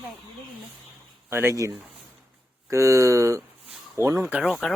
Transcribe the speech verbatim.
ได้ยินไหมไม่ได้ยินคือโอ้นุ่นกระรอกกระรอก